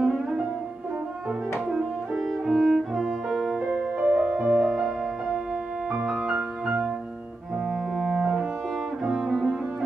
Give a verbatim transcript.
(no speech)